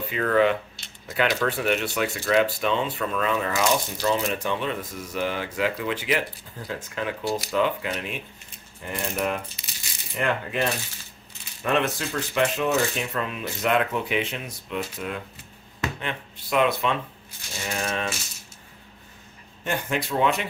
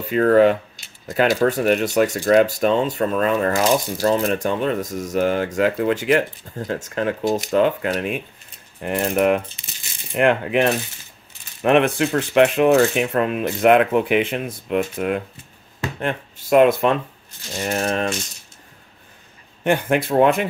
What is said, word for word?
If you're uh, the kind of person that just likes to grab stones from around their house and throw them in a tumbler, this is uh, exactly what you get. It's kind of cool stuff, kind of neat. And uh, yeah, again, none of it's super special or it came from exotic locations, but uh, yeah, just thought it was fun. And yeah, thanks for watching.